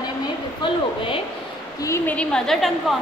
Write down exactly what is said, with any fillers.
में विफल हो गए कि मेरी मदर टंग कौन